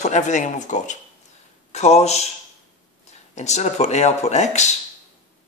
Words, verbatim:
put everything in we've got. Cos, instead of put a, I'll put x.